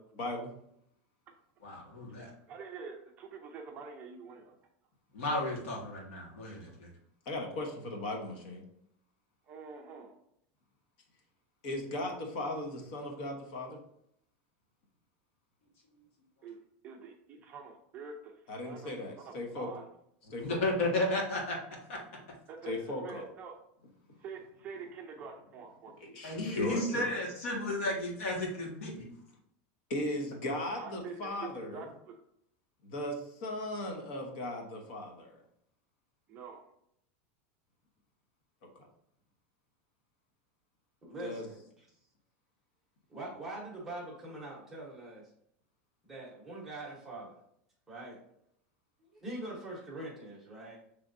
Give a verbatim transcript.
Bible. Wow, who's that? I didn't hear it. Two people said something. I didn't hear either one of them. Moderator's talking right now. Go ahead, Jay. I got a question for the Bible machine. Mm-hmm. Is God the Father the Son of God the Father? Is, is the eternal spirit the Son? I didn't say that. Stay focused. Stay focused. Stay focused. No. Say, say the kindergarten form for me. Sure. He said it as simply like it as it could be. Is God the Father the Son of God the Father? No. Okay. Listen. Why, why did the Bible coming out telling us that one God and Father, right? Then you go to First Corinthians, right?